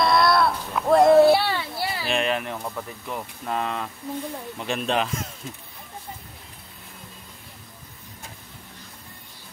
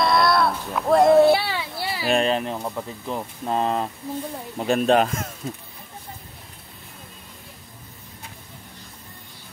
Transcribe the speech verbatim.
Yan, yan. Yan, yan yung kapatid ko na maganda.